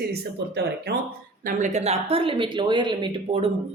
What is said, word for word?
சீரிஸை பொறுத்த வரைக்கும் நம்மளுக்கு அந்த அப்பர் லிமிட் லோயர் லிமிட் போடும்போது